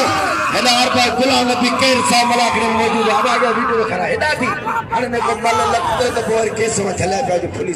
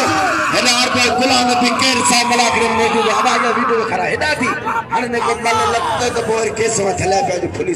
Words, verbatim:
Hana arba gulam di ker sa malakre maujood ada video khara hidayati hane ne ko mal lagta to boer case wa thala pa police